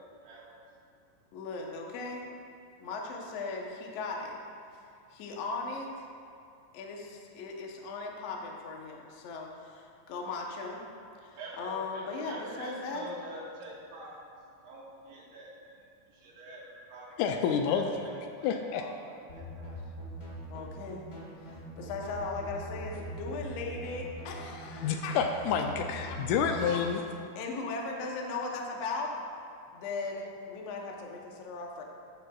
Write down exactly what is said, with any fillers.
Look, okay? Macho said he got it. He on it, and it's it's on it popping for him. So go Macho. Um, but yeah, besides that. We both think. Okay. Besides that, all I gotta say is do it, lady. Oh my God. Do it, lady. And whoever doesn't know what that's about, then we might have to reconsider our